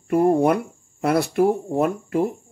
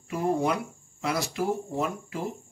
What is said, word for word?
two, one, minus two, one, two,